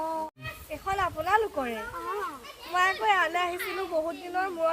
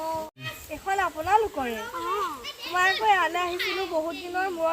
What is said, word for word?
এখন আপোনালোকৰে মই আকৌ ইয়ালৈ আহিছিলোঁ বহুত দিনৰ মূৰত